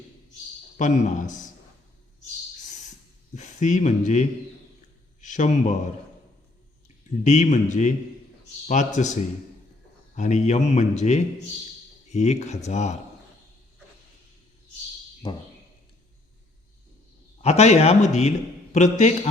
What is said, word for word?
पन्नास, सी म्हणजे शंभर, डी म्हणजे पाचशे आणि यम म्हणजे एक हजार. बघा आता यामधील प्रत्येक